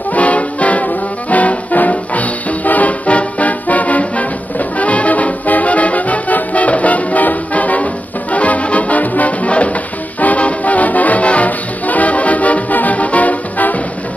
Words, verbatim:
(no speech)